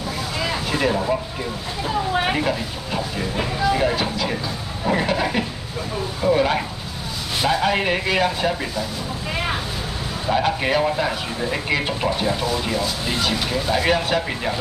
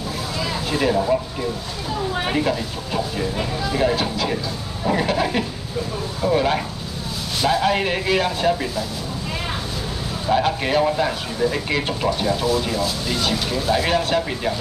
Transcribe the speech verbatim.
这个啦，我唔对，你家己读读着，你家己重写。好，来，来，啊，迄个鸡仔写面来。来，啊，鸡仔我等下随便，迄鸡足大只，足好食哦，二十鸡，来，鸡仔写面条。